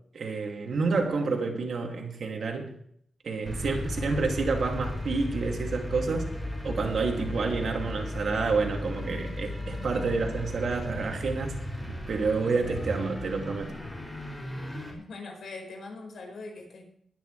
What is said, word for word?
Eh, nunca compro pepino en general. Eh, siempre, siempre sí capaz más picles y esas cosas. O cuando hay tipo alguien arma una ensalada, bueno, como que es, es parte de las ensaladas ajenas, pero voy a testearlo, te lo prometo. Bueno, Fede, te mando un saludo y que estés